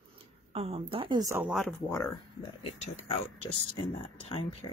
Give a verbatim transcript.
Um, that is a lot of water that it took out just in that time period.